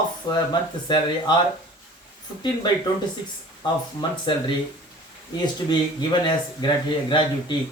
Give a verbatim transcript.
of uh, month salary or fifteen by twenty-six of month salary is to be given as gratuity.